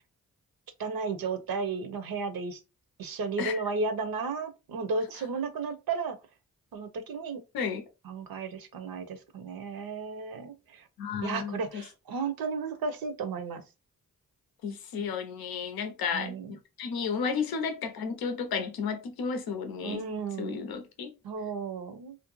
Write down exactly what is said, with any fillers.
汚い状態の部屋でい一緒にいるのは嫌だな、もうどうしようもなくなったら、その時にはい。考えるしかないですかね。いや、こああ、れ、です。ほんとに難しいと思います。ですよね。なんか、ほんうん。とに生まれ育った環境とかに決まってきますもんうね、そういーん。うのって。そう。